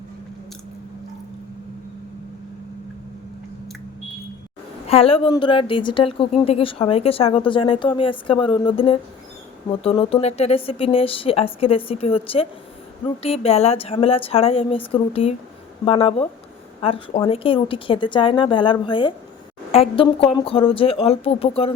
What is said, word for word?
Hello বন্ধুরা, digital cooking থেকে সবাইকে স্বাগত জানাই। তো আমি আজকে আবার অন্যদিনের মতো নতুন একটা রেসিপি নিয়ে এসেছি। আজকে রেসিপি হচ্ছে রুটি বেলা ঝামেলা ছাড়াই আমি আজকে রুটি বানাবো। আর অনেকেই রুটি খেতে চায় না বেলার ভয়ে। একদম কম খরচে অল্প উপকরণ